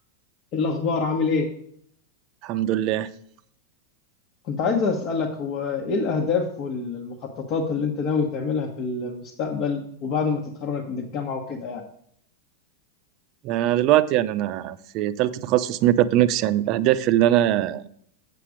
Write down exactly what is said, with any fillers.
إيه الأخبار عامل إيه؟ الحمد لله. كنت عايز أسألك هو إيه الأهداف والمخططات اللي أنت ناوي تعملها في المستقبل وبعد ما تتخرج من الجامعة وكده يعني؟ أنا دلوقتي يعني أنا في تالتة تخصص ميكاترونكس، يعني الأهداف اللي أنا